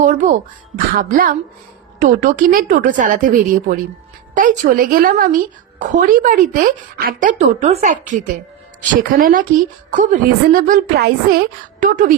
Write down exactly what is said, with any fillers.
করব ভাবলাম টোটো কিনে টোটো চালাতে বেরিয়ে পড়ি। তাই চলে গেলাম আমি খড়িবাড়িতে একটা টোটোর ফ্যাক্টরিতে। সেখানে নাকি খুব রিজনেবল প্রাইসে টোটো